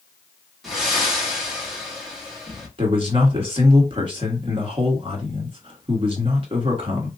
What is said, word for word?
There was not a single person in the whole audience who was not overcome